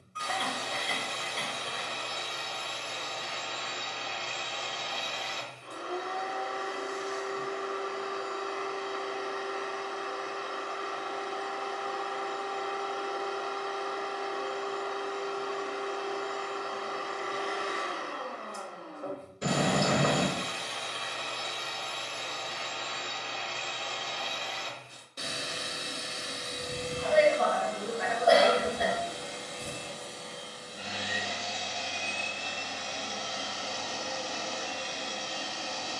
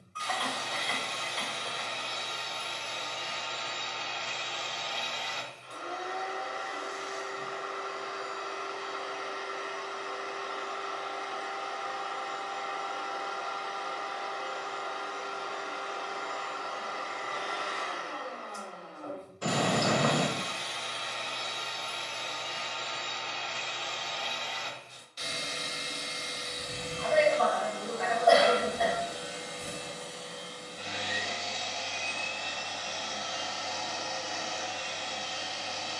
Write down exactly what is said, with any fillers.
(no speech)